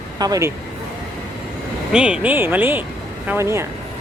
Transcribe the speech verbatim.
เข้าไปดินี่นี่มาลิเข้าไปเนี่ย